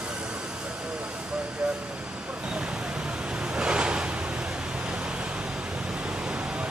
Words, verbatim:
(no speech)